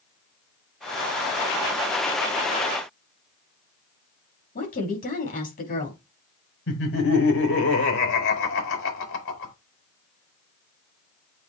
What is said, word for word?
What can be done? Asked the girl.